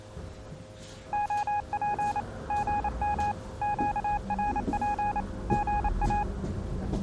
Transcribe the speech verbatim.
(no speech)